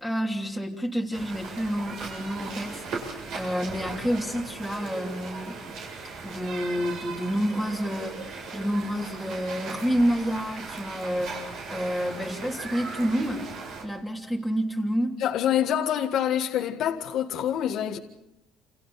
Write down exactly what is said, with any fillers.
Heu, je saurais plus te dire, je n'ai plus le nom le nom en tête. Heu, mais après aussi tu as, hem, de de de nombreuses, heu, de nombreuses, heu, ruines mayas, tu as, heu heu, bah, je sais pas si tu connais Touloum? La plage très connue Touloum? J'en j'en ai déjà entendu parler, je connais pas trop, trop, mais j'en ai